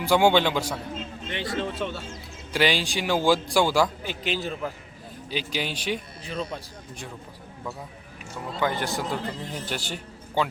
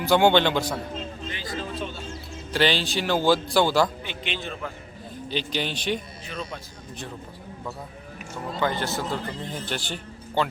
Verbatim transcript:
तुमचा mobile number सांगा. त्र्याऐंशी नव्वद चौदा त्र्याऐंशी नव्वद चौदा एक्क्याऐंशी झिरो पाच एक्क्याऐंशी झिरो पाच झिरो पाच बघा. तुम्ही पाहिजे असेल तर तुम्ही ह्यांच्याशी